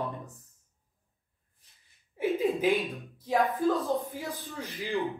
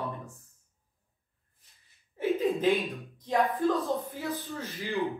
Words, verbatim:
fenômenos. Entendendo que a filosofia surgiu